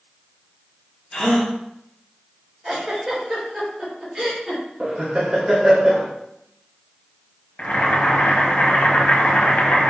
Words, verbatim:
(no speech)